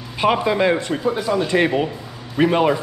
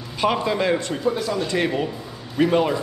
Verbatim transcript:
pop them out. So we put this on the table, we mill our